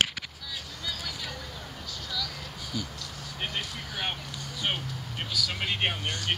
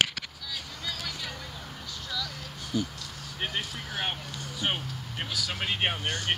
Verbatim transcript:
Hmm. Did they figure out, so it was somebody down there getting